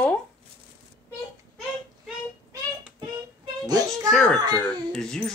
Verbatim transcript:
Which character is usually